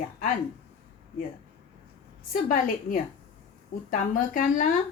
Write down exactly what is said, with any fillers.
Ya. Sebaliknya, utamakanlah